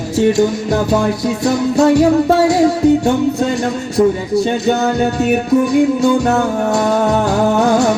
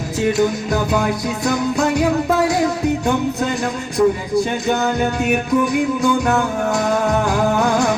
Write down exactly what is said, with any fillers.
ചിടുന്ന fascism ഭയം പരത്തി ധ്വംസനം സുരക്ഷജാല തീർക്കുമിന്നു നാം